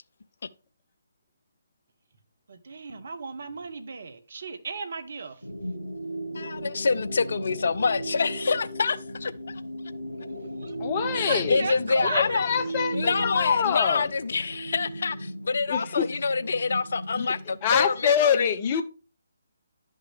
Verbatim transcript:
But damn, I want my money back. Shit, and my gift. Oh, that shouldn't have tickled me so much. What? It just did. I don't know. No, I just. But it also, you know what it did? It also unlocked the. I said it. You.